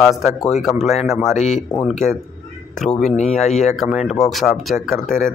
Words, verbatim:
आज तक कोई कंप्लेंट हमारी उनके थ्रू भी नहीं आई है। कमेंट बॉक्स आप चेक करते रहते